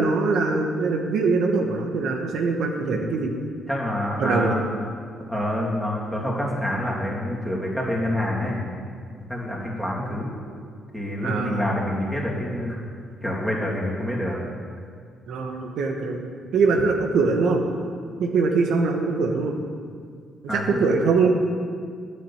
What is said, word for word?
Đó là nên là ví dụ như đấu thầu đó thì là nó sẽ liên quan cụ thể đến cái gì? Chắc là hợp đồng uh, uh, nó đấu thầu các dự án là phải chửi với các bên ngân hàng ấy, các dự án thanh toán thứ thì lúc à. mình vào thì mình chỉ biết được cái kiểu bây giờ thì mình không biết được. Rồi, ok ok. Nhưng mà tức là có cửa đúng không? Nhưng khi mà thi xong là cũng có cửa đúng không? Chắc à. có cửa hay không?